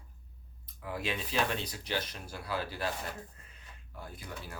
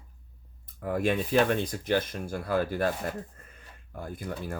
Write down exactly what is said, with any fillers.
Uh, again, if you have any suggestions on how to do that better, uh, you can let me know.